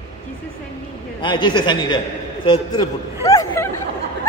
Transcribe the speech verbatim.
Jesus sent me here. Ah, Jesus sent me here. So, terus pun.